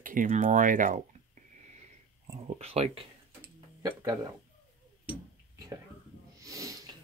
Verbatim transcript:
came right out. Uh, looks like, yep, got it out. Okay.